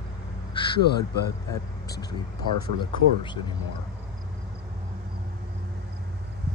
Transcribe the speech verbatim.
should, but that seems to be par for the course anymore.